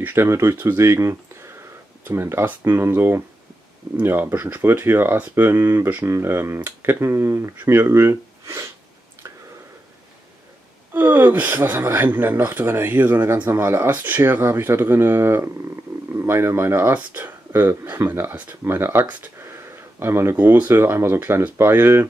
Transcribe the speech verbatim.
die Stämme durchzusägen, zum Entasten und so. Ja, ein bisschen Sprit hier, Aspen, ein bisschen ähm, Kettenschmieröl. Ups, was haben wir da hinten denn noch drin? Hier so eine ganz normale Astschere habe ich da drin. Meine, meine Ast, äh, meine Ast, meine Axt. Einmal eine große, einmal so ein kleines Beil.